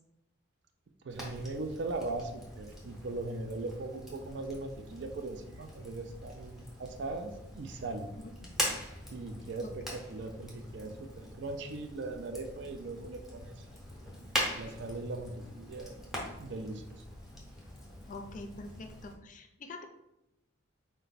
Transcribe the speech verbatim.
Pues a mí me gusta la básica y por lo general le pongo un poco más de mantequilla por encima cuando ya están asadas y sal. Y queda espectacular porque queda súper crunchy la, la arepa y luego le pones la sal y la mantequilla delicioso. Ok, perfecto. Fíjate